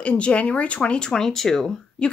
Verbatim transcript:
In January twenty twenty-two, you